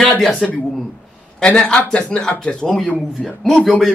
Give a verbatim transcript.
ade ase bi wo mu ene actors na actress wo mu ye movie movie